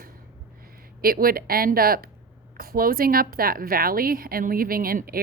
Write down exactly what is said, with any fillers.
it would end up closing up that valley and leaving an